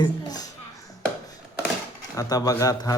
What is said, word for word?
आता बघा हा